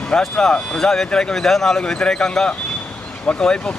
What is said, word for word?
రాష్ట్ర ప్రజా వ్యతిరేక విధానాలకు వ్యతిరేకంగా ఒకవైపు